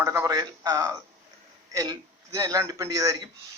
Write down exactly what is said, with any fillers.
മണ്ഡലം പറയൽ ഇതിനെല്ലാം ഡിപ്പെൻഡ് ചെയ്തായിരിക്കും